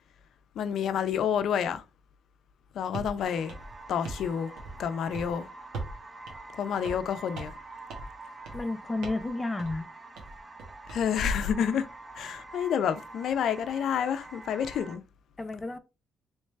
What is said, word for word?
มันมีมาริโอด้วยอ่ะเราก็ต้องไปต่อคิวกับมาริโอเพราะมาริโอก็คนเยอะมันคนเยอะทุกอย่างอะเออไม่แต่แบบไม่ไปก็ได้ได้ปะไปไม่ถึงแต่มันก็ต้อง